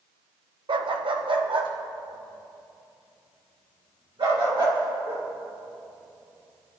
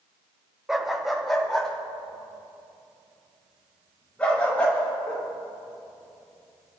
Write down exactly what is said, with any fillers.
(no speech)